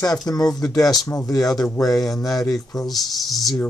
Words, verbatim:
have to move the decimal the other way, and that equals zero.